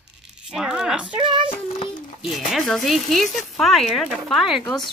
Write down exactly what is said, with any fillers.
Wow. In a restaurant? Yeah, Zosie, here's the fire. The fire goes